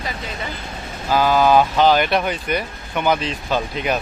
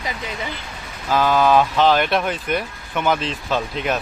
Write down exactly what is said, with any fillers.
জায়গা। হ্যাঁ, এটা হয়েছে সমাধিস্থল। ঠিক আছে।